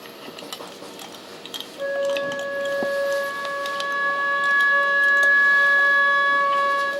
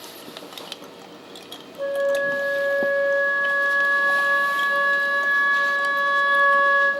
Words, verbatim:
(no speech)